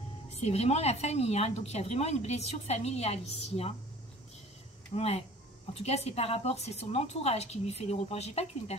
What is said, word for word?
C'est vraiment la famille, hein. Donc il y a vraiment une blessure familiale ici, hein. Ouais. En tout cas, c'est par rapport, c'est son entourage qui lui fait des reproches. J'ai pas qu'une personne.